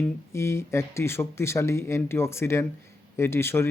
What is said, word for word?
ই একটি শক্তিশালী অ্যান্টিঅক্সিডেন্ট। এটি শরীর